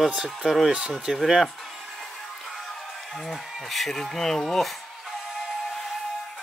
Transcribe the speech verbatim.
двадцать второе сентября. Очередной улов.